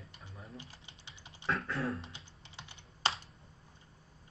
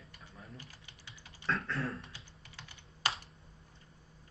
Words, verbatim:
a mano.